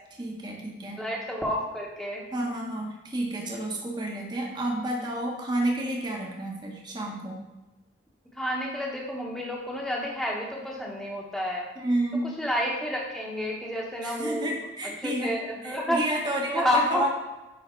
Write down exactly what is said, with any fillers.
ठीक है ठीक है। लाइट सब ऑफ करके। हाँ हाँ हाँ ठीक है, चलो उसको कर लेते हैं। आप बताओ खाने के लिए क्या रखना है फिर शाम को। खाने के लिए देखो मम्मी लोग को ना ज्यादा हैवी तो पसंद नहीं होता है, तो हम्म। कुछ लाइट ही रखेंगे कि जैसे ना वो अच्छे घी से। घी या तौरी का हाँ, पकवान।